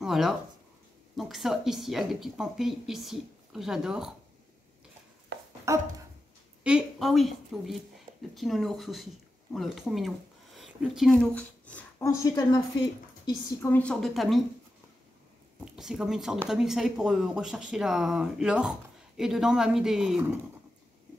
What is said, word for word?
Voilà. Donc ça ici avec des petites pampilles ici que j'adore. Hop. Et ah oui, j'ai oublié le petit nounours aussi. Voilà, trop mignon. Le petit nounours. Ensuite, elle m'a fait ici comme une sorte de tamis. C'est comme une sorte de tamis, vous savez, pour euh, rechercher l'or. Et dedans, m'a mis des,